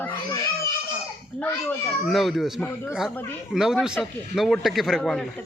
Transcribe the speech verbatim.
नऊ दिवस नऊ दिवस मग नऊ दिवसात नव्वद टक्के फरक वाढला.